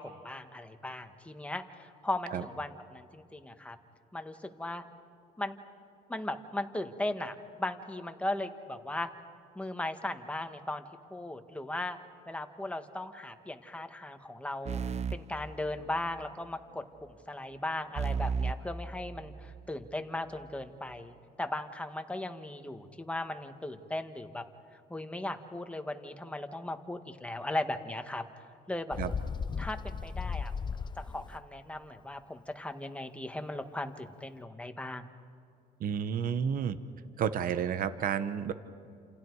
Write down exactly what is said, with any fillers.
ผมบ้างอะไรบ้าง ทีเนี้ยพอมันครับ ถึงวันแบบนั้นจริง ๆ อะครับ มันรู้สึกว่ามัน มันแบบมันตื่นเต้นน่ะ บางทีมันก็เลยแบบว่ามือไม้สั่นบ้างในตอนที่พูด หรือว่าเวลาพูดเราจะต้องหาเปลี่ยนท่าทางของเราเป็นการเดินบ้าง แล้วก็มากดปุ่มสไลด์บ้าง อะไรแบบเนี้ย เพื่อไม่ให้มันตื่นเต้นมากจนเกินไป แต่บางครั้งมันก็ยังมีอยู่ที่ว่ามันยังตื่นเต้น หรือแบบ อุ๊ย ไม่อยากพูดเลยวันนี้ ทำไมเราต้องมาพูดอีกแล้ว อะไรแบบเนี้ยครับ เลยแบบ ครับ ถ้าเป็นไปได้อะ จะขอคำแนะนำหน่อยว่า ผมจะทำยังไงดีให้มันลดความตื่นเต้นลงได้บ้าง? อืม เข้าใจเลยนะครับ การแบบ